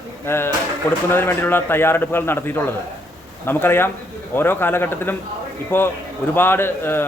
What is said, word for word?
കൊടുക്കുന്നതിന് വേണ്ടിയുള്ള തയ്യാറെടുപ്പുകൾ നടത്തിയിട്ടുള്ളത്. നമുക്കറിയാം ഓരോ കാലഘട്ടത്തിലും ഇപ്പോൾ ഒരുപാട്